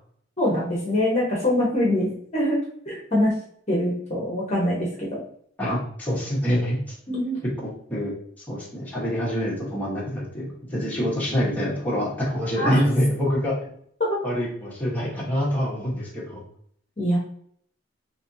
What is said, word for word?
そうなんですね。なんかそんな風に話してるとわかんないですけど。あ、そうですね。うん、結構、うん、そうですね。喋り始めると止まんなくなるというか、全然仕事しないみたいなところはあったかもしれないので、僕が悪いかもしれないかなとは思うんですけど。いや、